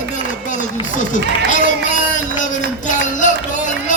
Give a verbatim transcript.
Brothers and sisters, I don't mind loving him. I love God.